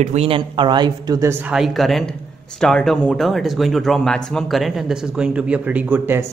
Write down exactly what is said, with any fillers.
between and arrive to this high current starter motor. It is going to draw maximum current, and this is going to be a pretty good test.